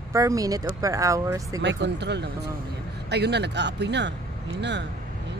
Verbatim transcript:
Per minute o per hour? Siguro. May control naman oh. siya. Ayun na, nag-aapoy na. Yun na.